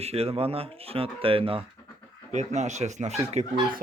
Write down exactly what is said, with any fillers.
Sierwana czy na te na piętnaście, na wszystkie kółki.